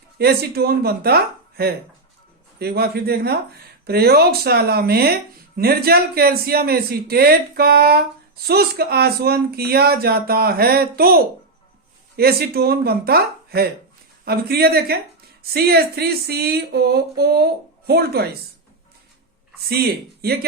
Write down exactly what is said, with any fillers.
Acetone बनता है। एक बार फिर देखना, प्रयोगशाला में निर्जल कैल्शियम एसीटेट का शुष्क आसवन किया जाता है तो एसीटोन बनता है। अभिक्रिया देखें, सी एच थ्री सी ओ ओ होल ट्वाइस सी ए, ये क्या